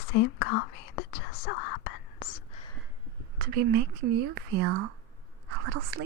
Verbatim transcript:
same coffee that just so happens to be making you feel a little sleepy.